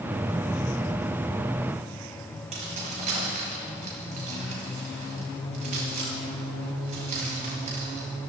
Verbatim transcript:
(no speech)